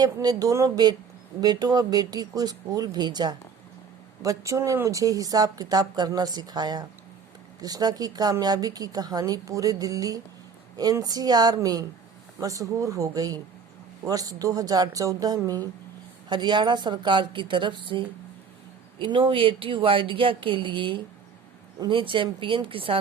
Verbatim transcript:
अपने दोनों बे, बेटों और बेटी को स्कूल भेजा। बच्चों ने मुझे हिसाब किताब करना सिखाया। कृष्णा की कामयाबी की कहानी पूरे दिल्ली एन सी आर में मशहूर हो गई। वर्ष दो हज़ार चौदह में हरियाणा सरकार की तरफ से इनोवेटिव आइडिया के लिए उन्हें चैंपियन किसान